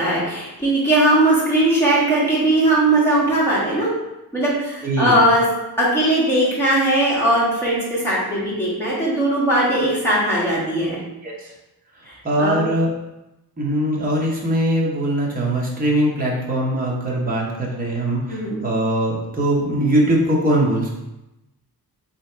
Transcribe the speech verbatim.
है कि क्या हम स्क्रीन शेयर करके भी हम मज़ा उठा पाते ना? मतलब जी, अ, अकेले देखना है और फ्रेंड्स के साथ में भी देखना है तो दोनों बातें एक साथ आ जाती है। यस। अ, और हुँ, और इसमें बोलना चाहूँगा स्ट्रीमिंग प्लेटफ़ॉर्म अगर बात कर रहे हैं हम अ, हुँ, हुँ। तो यूट्यूब को कौन भूल